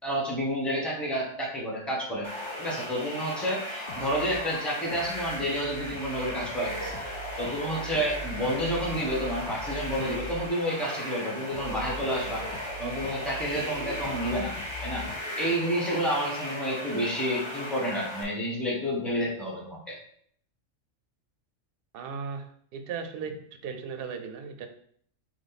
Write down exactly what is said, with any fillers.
তারা হচ্ছে বিভিন্ন জায়গায় চাকরি চাকরি করে, কাজ করে। ঠিক আছে? তো তুমি হচ্ছে ধরো যে একটা চাকরিতে আসে তোমার ডেইলি হয়তো দুই তিন ঘন্টা করে কাজ করা লাগছে। তো তুমি হচ্ছে বন্ধ যখন দিবে, তোমার পার্সি যখন বন্ধ দিবে, তখন তুমি ওই কাজটা কিভাবে করবে? তুমি যখন বাইরে চলে আসবা তখন তুমি চাকরিতে তোমাকে তখন নিবে না, তাই না? এই জিনিসগুলো আমার কাছে মনে হয় একটু বেশি ইম্পর্টেন্ট আছে, মানে এই জিনিসগুলো একটু ভেবে দেখতে হবে তোমাকে। আহ এটা আসলে একটু টেনশনে ফেলাই দিলা এটা।